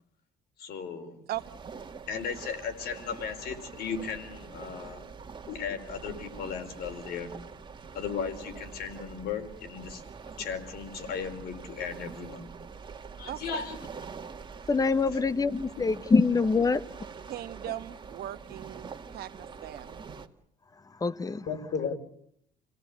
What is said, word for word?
So, Oh, and I said I sent the message. You can uh, add other people as well there. Otherwise, you can send a number in this chat room. So I am going to add everyone. okay. The name of it again? You said Kingdom what? Kingdom Working Pakistan. Okay.